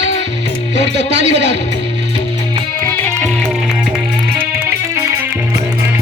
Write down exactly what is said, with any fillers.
तो ताली बजा दो।